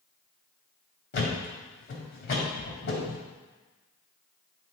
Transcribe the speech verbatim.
(no speech)